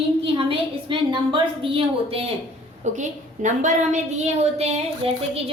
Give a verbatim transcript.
कि हमें इसमें नंबर्स दिए होते हैं। ओके, नंबर हमें दिए होते हैं, जैसे कि जो